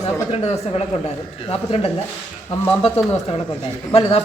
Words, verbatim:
നാൽപ്പത്തിരണ്ട് ദിവസത്തെ വിളക്കുണ്ടായിരുന്നു. നാൽപ്പത്തിരണ്ടല്ല, അമ്പത്തൊന്ന് ദിവസത്തെ വിളക്കുണ്ടായിരുന്നു. അല്ല